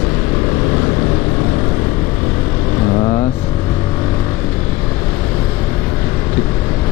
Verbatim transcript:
Mas